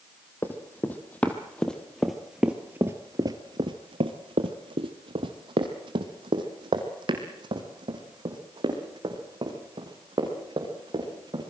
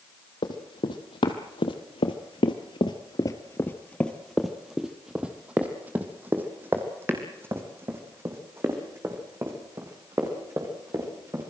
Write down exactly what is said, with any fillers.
(no speech)